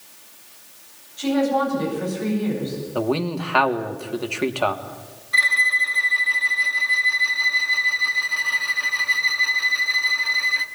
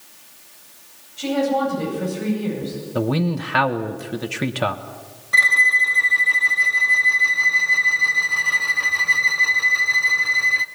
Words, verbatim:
She has wanted it for three years. The wind howled through the treetop.